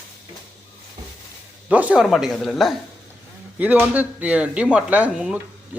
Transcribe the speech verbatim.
தோசை வர மாட்டேங்குது அதில் இல்லை. இது வந்து டிமார்ட்டில் முந்நூற்றி